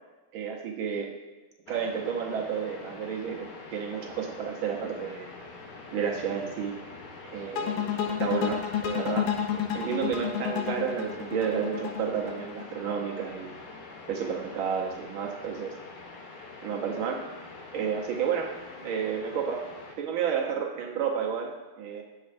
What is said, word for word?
Eh, así que está bien, te tomo el dato de André, que tiene muchas cosas para hacer aparte de, de la ciudad en sí. Eh, está bueno, ¿verdad? Entiendo que no es tan caro en el sentido de que hay mucha oferta también gastronómica y de supermercados y demás, entonces no me parece mal. Eh, así que bueno, eh, me copa. Tengo miedo de gastar en ropa igual. eh,